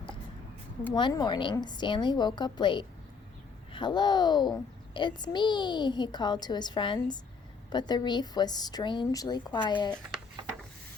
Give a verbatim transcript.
One morning, Stanley woke up late. "Hello, it's me," he called to his friends, but the reef was strangely quiet.